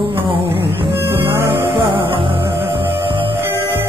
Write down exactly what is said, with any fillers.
alone.